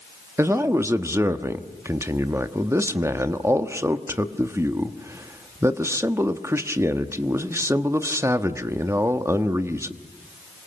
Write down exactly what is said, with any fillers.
As I was observing, continued Michael, this man also took the view that the symbol of Christianity was a symbol of savagery and all unreason.